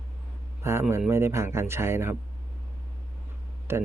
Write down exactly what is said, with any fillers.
พระเหมือนไม่ได้ผ่านการใช้นะครับแต่